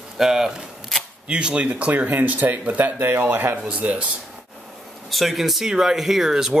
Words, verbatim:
uh, usually the clear hinge tape, but that day all I had was this. So you can see right here is where